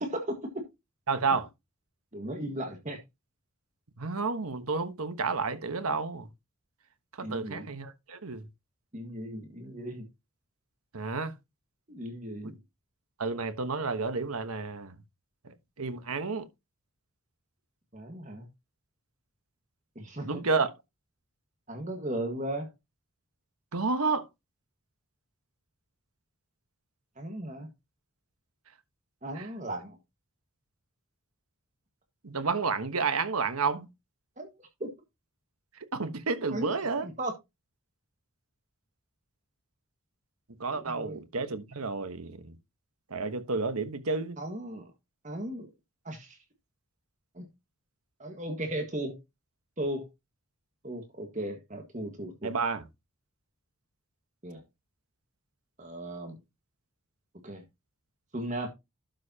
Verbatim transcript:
Sao sao? Đừng nói im lặng nha. Không, tôi không tôi không trả lại từ đó đâu. Có từ khác hay hơn chứ. Im gì? Im gì? Hả? Im gì? Từ này tôi nói là gỡ điểm lại nè. Im ắng. Ắng hả? Đúng chưa? Ắng có gượng ra. Có. Ắng hả? Ắng lặng. Ta vắng lặng chứ ai ắng lặng ông? Ông chế từ mới hả? Không có đâu, chế từ mới rồi. Thầy ơi cho tôi gỡ điểm đi chứ. Ắng, ắng. Ok, thu. Thu. Thu, ok, thu, thu. thu. Hai ba. Yeah. Uh, ok. Phương Nam.